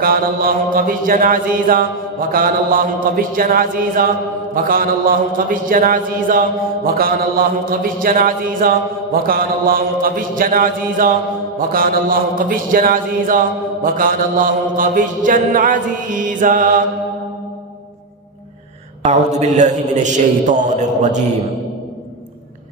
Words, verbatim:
वकान अल्लाहु क़विय्यन अज़ीज़ा वकान अल्लाहु क़विय्यन अज़ीज़ा वकान अल्लाहु क़विय्यन अज़ीज़ा वकान अल्लाहु क़विय्यन अज़ीज़ा वकान अल्लाहु क़विय्यन अज़ीज़ा वकान अल्लाहु क़विय्यन अज़ीज़ा वकान अल्लाहु क़विय्यन अज़ीज़ा। अऊज़ु बिल्लाहि मिनश शैतानिर रजीम।